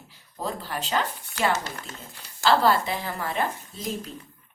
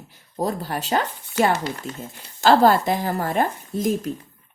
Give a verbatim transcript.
और भाषा क्या होती है। अब आता है हमारा लिपि।